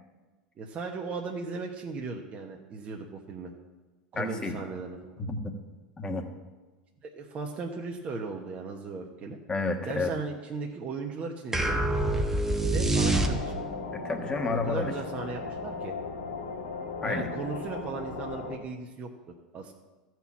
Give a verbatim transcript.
Ya sadece o adamı izlemek için giriyorduk yani. İzliyorduk o filmi. Komedi Taksi. sahnelerini falan. Aynen. İşte e, Fast and Furious da öyle oldu yani, hızlı ve öfkeli. Evet, Gerçekten evet. hani içindeki oyuncular için izliyorduk. Ve aksiyon için. E tabii canım, O kadar arabalar güzel işte. sahne yapmışlar ki. Yani Aynen. konusuyla falan insanların pek ilgisi yoktu aslında.